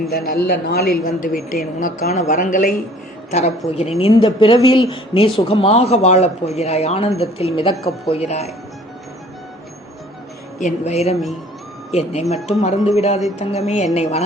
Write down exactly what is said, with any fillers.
இந்த நல்ல நாளில் வந்து விட்டேன். உனக்கான வரங்களை தரப்போகிறேன். இந்த பிறவியில் நீ சுகமாக வாழப் போகிறாய், ஆனந்தத்தில் மிதக்கப் போகிறாய். என் வைரமே, என்னை மட்டும் மறந்து விடாதே தங்கமே. என்னை வண